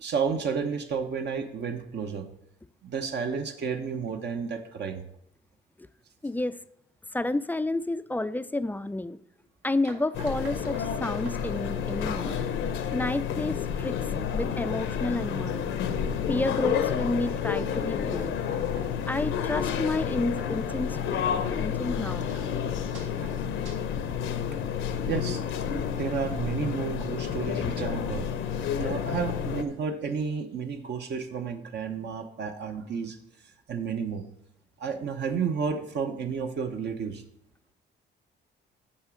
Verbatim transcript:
Sound suddenly stopped when I went closer. The silence scared me more than that crying. Yes, sudden silence is always a warning. I never follow such sounds any, anymore. Night plays tricks with emotional animals. Fear grows when we try to be brave. I trust my in- instincts instinct now. Yes, there are many known ghost stories which I have heard. I have heard any many ghost stories from my grandma, pa- aunties, and many more. I, now, have you heard from any of your relatives?